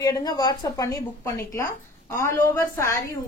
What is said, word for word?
எடுங்க வாட்ஸ்அப் பண்ணி புக் பண்ணிக்கலாம். All over saree